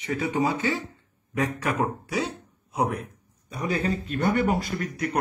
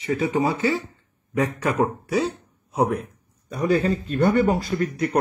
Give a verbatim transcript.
সেটা তোমাকে ব্যাখ্যা করতে হবে। তাহলে এখানে কিভাবে বংশবৃদ্ধি